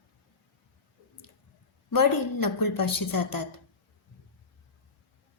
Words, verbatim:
वडील नकुलपाशी जातात.